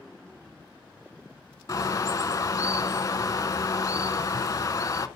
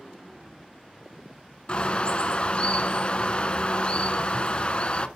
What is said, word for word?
(no speech)